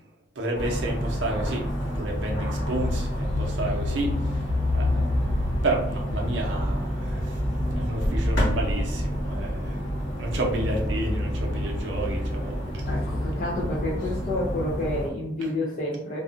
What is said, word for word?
Potrebbe essere impostata così, pure Bending Spoons è impostata così, eh, però no, la mia è un ufficio normalissimo, eh, non c'ho biliardini, non c'ho videogiochi, c'ho... Ecco, peccato perché questo è quello che invidio sempre.